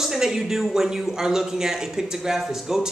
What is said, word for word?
thing that you do when you are looking at a pictograph is go to